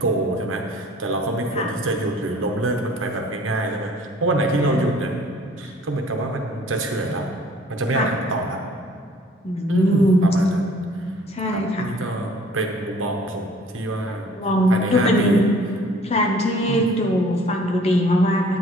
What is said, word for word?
โกใช่ไหมแต่เราก็ไม่ควรที่จะหยุดหรือล้มเลิกมันไปแบบง่ายๆใช่ไหมเพราะวันไหนที่เราหยุดเนี่ยก็เหมือนกับว่ามันจะเฉื่อยละมันจะไม่เอาไหนต่อละอือืมประมาณนั้นใช่ครับค่ะนี่ก็เป็นมุมมองผมที่ว่าลองภายในดูเป็นห้าปีแพลนที่ดูฟังดูดีมากๆ